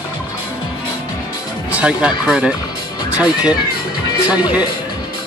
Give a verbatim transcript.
Take that credit. Take it. Take it.